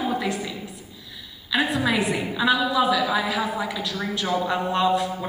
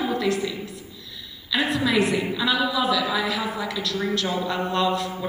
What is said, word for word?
with these things. And it's amazing, and I love it. I have like a dream job. I love what